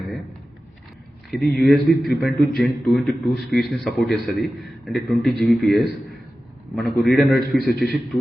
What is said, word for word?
ఇది USB three point two జెన్ two into two స్పీడ్స్ని support చేస్తుంది, అంటే ట్వంటీ జీబీపీఎస్. మనకు రీడ్ అండ్ రైట్ స్పీడ్స్ వచ్చేసి టూ